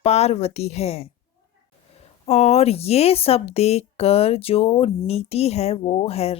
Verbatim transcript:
पार्वती है। और ये सब देखकर जो नीति है वो है